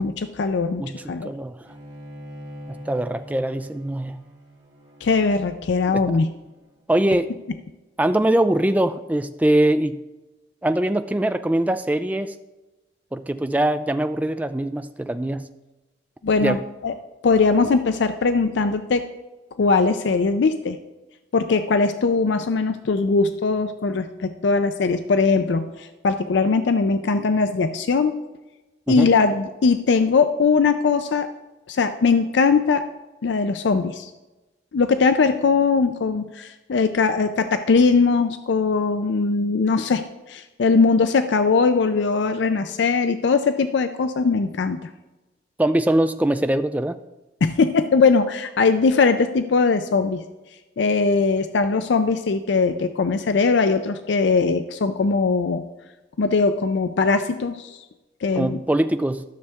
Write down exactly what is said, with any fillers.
Mucho calor, mucho, mucho calor. calor. Esta berraquera, dice Noé. Qué berraquera, hombre. Oye, ando medio aburrido, este, y ando viendo quién me recomienda series, porque pues ya, ya me aburrí de las mismas, de las mías. Bueno, eh, podríamos empezar preguntándote cuáles series viste. Porque cuál es tu, más o menos tus gustos con respecto a las series. Por ejemplo, particularmente a mí me encantan las de acción y, uh-huh. la, y tengo una cosa, o sea, me encanta la de los zombies. Lo que tenga que ver con, con eh, cataclismos, con, no sé, el mundo se acabó y volvió a renacer y todo ese tipo de cosas me encanta. Zombies son los comecerebros, ¿verdad? Bueno, hay diferentes tipos de zombies. Eh, están los zombies sí, que, que comen cerebro, hay otros que son como, como te digo, como parásitos. Que, como políticos.